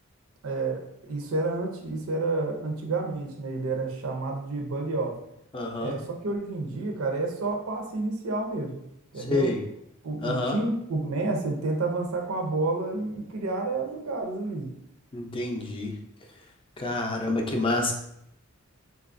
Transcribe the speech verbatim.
Isso era, anti- isso era antigamente, né? Ele era chamado de Bunny Off. É, Aham. só que hoje em dia, cara, é só passe inicial mesmo, entendeu? Sei. O, o time Aham. começa, ele tenta avançar com a bola e criar as jogadas ali. Entendi. Caramba, que massa.